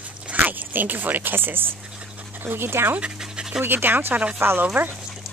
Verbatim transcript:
Hi, thank you for the kisses. Can we get down? Can we get down so I don't fall over?